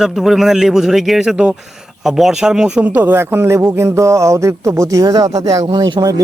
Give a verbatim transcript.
পর্যাপ্ত পরিমাণে লেবু ধরে গিয়েছে। তো বর্ষার মৌসুম তো তো এখন লেবু কিন্তু অতিরিক্ত বতি হয়ে যায়, অর্থাৎ এখন এই সময়